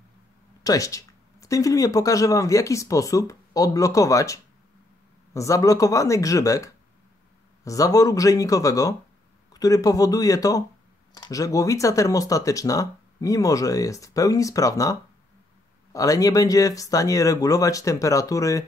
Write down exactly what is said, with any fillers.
Cześć! W tym filmie pokażę Wam, w jaki sposób odblokować zablokowany grzybek zaworu grzejnikowego, który powoduje to, że głowica termostatyczna, mimo że jest w pełni sprawna, ale nie będzie w stanie regulować temperatury